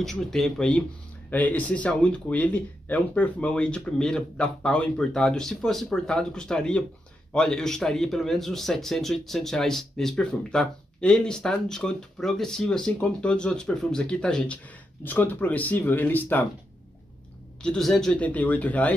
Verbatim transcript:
último tempo aí. É, Essencial Único, ele é um perfumão aí de primeira da Pau importado. Se fosse importado, custaria, olha, eu estaria pelo menos uns setecentos, oitocentos reais nesse perfume, tá? Ele está no desconto progressivo, assim como todos os outros perfumes aqui, tá, gente? Desconto progressivo, ele está de duzentos e oitenta e oito reais